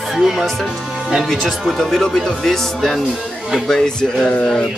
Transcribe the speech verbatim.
few mustard, and we just put a little bit of this, then the base uh,